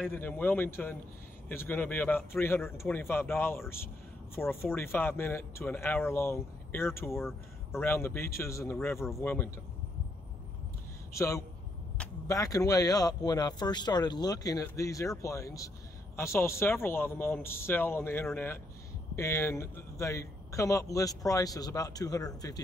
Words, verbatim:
In Wilmington is going to be about three hundred twenty-five dollars for a forty-five minute to an hour long air tour around the beaches and the river of Wilmington. So backing way up, when I first started looking at these airplanes, I saw several of them on sale on the internet, and they come up list prices about two hundred fifty